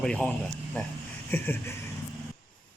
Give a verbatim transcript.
ไปในห้องก่อนนะ